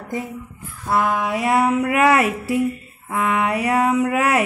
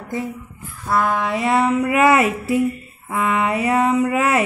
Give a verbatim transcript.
I am writing, I am writing.